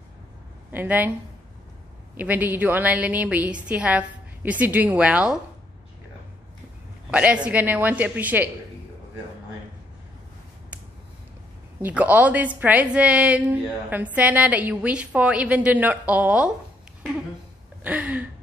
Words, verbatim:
And then, even though you do online learning, but you still have, you're still doing well. Yeah. What else you gonna want to appreciate? You got all these presents yeah. from Santa that you wish for, even though not all.